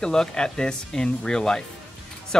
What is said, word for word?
a look at this in real life. So